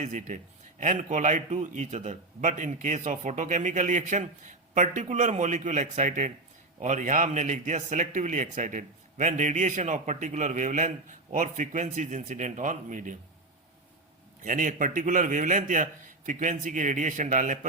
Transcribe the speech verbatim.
it and collide to each other. But in case of photochemical reaction, particular molecule excited, और यहाँ हमने लिख दिया selectively excited when radiation of particular wavelength or frequency is incident on medium. यानी एक particular wavelength या frequency की radiation डालने पर